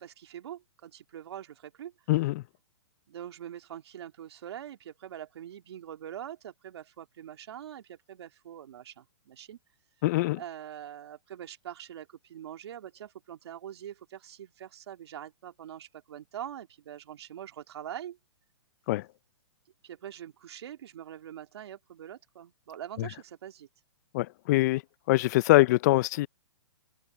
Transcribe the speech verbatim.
parce qu'il fait beau. Quand il pleuvra, je le ferai plus. Mmh. Donc je me mets tranquille un peu au soleil, et puis après, bah, l'après-midi, bing, rebelote. Après, bah, faut appeler machin, et puis après, bah, faut... euh, machin, machine. Mmh. Euh, après, bah, je pars chez la copine manger. Ah bah tiens, faut planter un rosier, faut faire ci, faut faire ça. Mais j'arrête pas pendant je sais pas combien de temps. Et puis bah, je rentre chez moi, je retravaille. Ouais, Puis après, je vais me coucher, puis je me relève le matin et hop, rebelote, quoi. Bon, l'avantage, c'est que d'accord. ça passe vite. Ouais, oui, oui, oui. Ouais, j'ai fait ça avec le temps aussi.